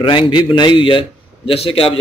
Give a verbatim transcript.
drawing भी बनाई हुई है, जैसे कि आप